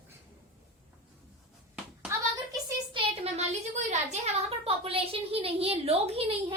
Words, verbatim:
अब अगर किसी स्टेट में मान लीजिए कोई राज्य है, वहां पर पॉपुलेशन ही नहीं है, लोग ही नहीं है,